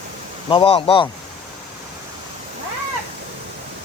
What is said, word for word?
มาบ้องบ้อง